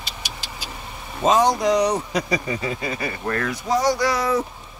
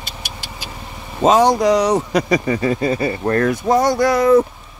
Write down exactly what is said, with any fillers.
Waldo! Where's Waldo?